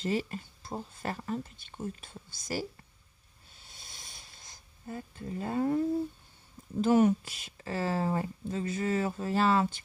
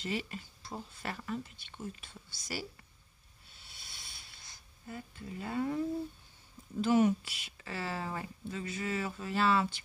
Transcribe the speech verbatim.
J'ai pour faire un petit coup de faussé. Hop là. Donc, euh, ouais. Donc je reviens un petit